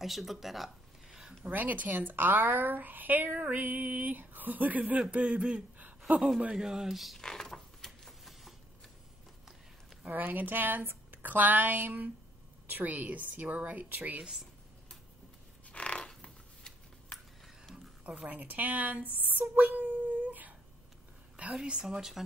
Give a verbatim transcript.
I should look that up. Orangutans are hairy. Look at that baby. Oh my gosh. Orangutans climb trees. You were right, trees. Orangutans swing. That would be so much fun.